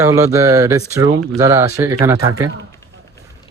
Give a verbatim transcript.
হলো rest room, যারা আসে এখানে থাকে।